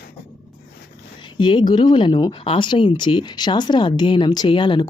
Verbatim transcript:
ఏ గురువులను ఆశ్రయించి శాస్త్ర అధ్యయనం చేయాలను